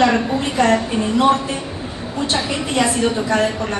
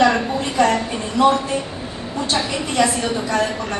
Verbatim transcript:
La República en el norte, mucha gente ya ha sido tocada por la